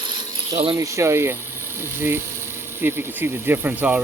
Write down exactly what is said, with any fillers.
So let me show you. You see, see if you can see the difference already.